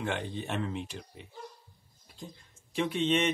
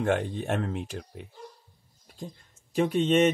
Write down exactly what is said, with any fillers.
आएगी M metre पे, ठीक है, क्योंकि ये